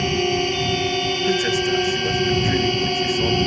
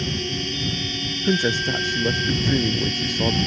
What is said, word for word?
Princess thought she must be dreaming when she saw the